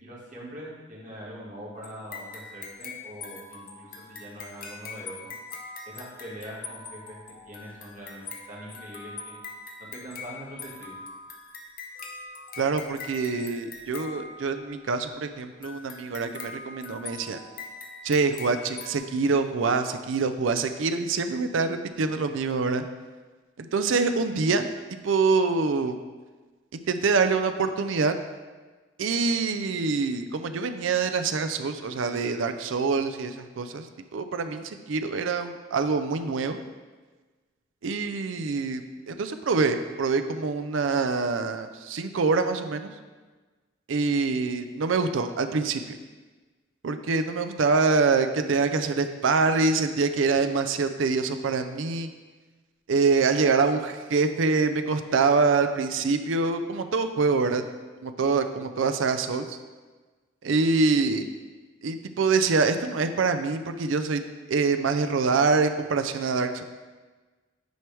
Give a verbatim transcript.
y no siempre tiene algo nuevo para ofrecerte, o incluso si ya no es algo novedoso, esas peleas con jefes que tienes son realmente tan increíbles que no te cansas de repetir. Claro, porque yo, yo en mi caso, por ejemplo, un amigo era que me recomendó, me decía, che, jugá che- Sekiro, jugá Sekiro, jugá Sekiro, y siempre me estaba repitiendo lo mismo, ¿verdad? Entonces, un día, tipo, intenté darle una oportunidad, y como yo venía de la saga Souls, o sea, de Dark Souls y esas cosas, tipo, para mí Sekiro era algo muy nuevo. Y entonces probé, probé como unas cinco horas más o menos. Y no me gustó al principio. Porque no me gustaba que tenga que hacer sparring, sentía que era demasiado tedioso para mí. Eh, al llegar a un jefe me costaba al principio, como todo juego, ¿verdad? Como, todo, como toda saga Souls. Y, y tipo decía, esto no es para mí porque yo soy eh, más de rodar en comparación a Dark Souls.